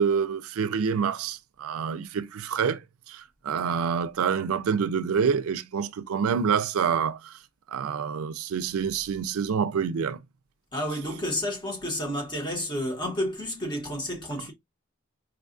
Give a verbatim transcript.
de février-mars. Euh, il fait plus frais, euh, tu as une vingtaine de degrés et je pense que quand même là, ça, euh, c'est, c'est, c'est une saison un peu idéale. Ah oui, donc euh, ça, je pense que ça m'intéresse euh, un peu plus que les trente-sept trente-huit.